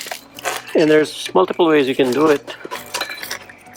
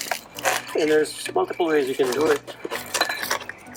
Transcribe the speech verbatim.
And there's multiple ways you can do it.